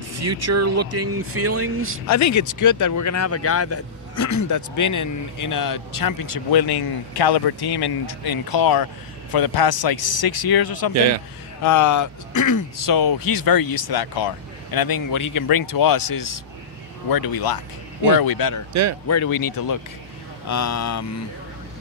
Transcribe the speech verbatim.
future-looking feelings? I think it's good that we're going to have a guy that that's been in, in a championship-winning caliber team in in car for the past like six years or something. Yeah, yeah. Uh, so he's very used to that car, and I think what he can bring to us is where do we lack, where yeah. are we better, yeah. where do we need to look. Um,